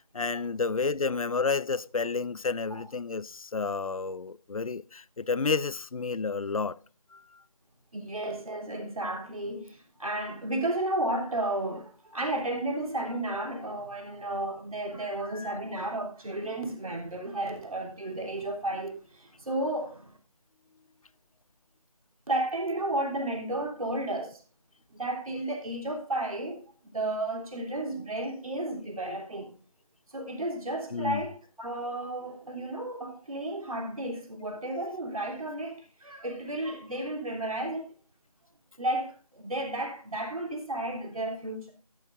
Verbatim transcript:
and the way they memorize the spellings and everything is uh, very. It amazes me a lot. Yes, yes, exactly. And because you know what, uh, I attended a seminar uh, when uh, there, there was a seminar of children's mental health uh, till the age of five. So that time, you know what the mentor told us that till the age of five, the children's brain is developing. So it is just Hmm. like uh, you know a plain hard disk. Whatever you write on it, it will they will memorize it like they that that will decide their future.